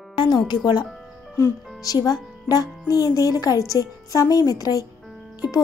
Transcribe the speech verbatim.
ഞാൻ നോക്കിക്കോളാം. ശിവ, ഡാ നീ എന്തേലും കഴിച്ചേ, സമയം എത്രയായി? ഇപ്പോൾ